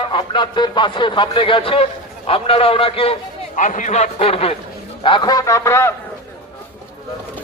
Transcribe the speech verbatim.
আপনাদের পাশে সামনে গেছে, আপনারা ওনাকে আশীর্বাদ করবেন। এখন আমরা